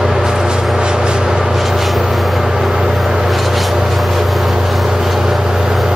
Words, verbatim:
(no speech)